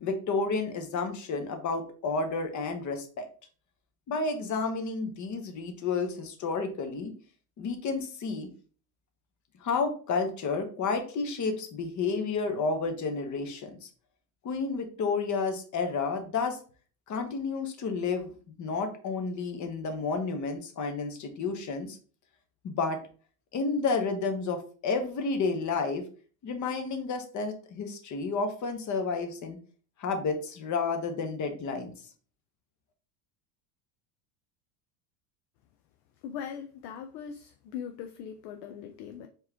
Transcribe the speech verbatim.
Victorian assumption about order and respect. By examining these rituals historically, we can see how culture quietly shapes behavior over generations. Queen Victoria's era thus continues to live not only in the monuments and institutions, but in the rhythms of everyday life, reminding us that history often survives in habits rather than deadlines. Well, that was beautifully put on the table.